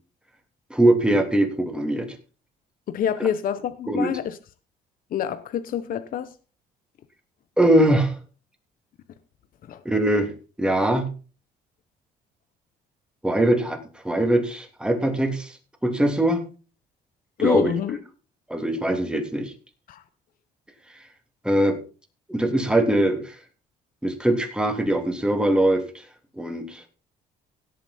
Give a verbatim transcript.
pur P H P programmiert. Und P H P ist was nochmal? Ist eine Abkürzung für etwas? Äh, äh, ja. Private, Private Hypertext Prozessor, glaube mhm. ich. Also ich weiß es jetzt nicht. Äh, und das ist halt eine, eine Skriptsprache, die auf dem Server läuft und